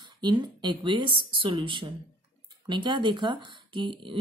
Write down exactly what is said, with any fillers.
In aqueous solution. आपने क्या देखा कि